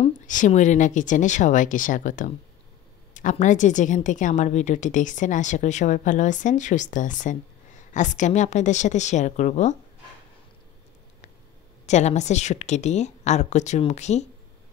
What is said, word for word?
শিমুই রিনা কিচেনে সবাইকে স্বাগতম। আপনারা যে যেখান থেকে আমার ভিডিওটি দেখছেন আশা করি সবাই ভালো আছেন, সুস্থ আছেন। আজকে আমি আপনাদের সাথে শেয়ার করব চেলা মাছের শুটকি দিয়ে আর কচুরমুখী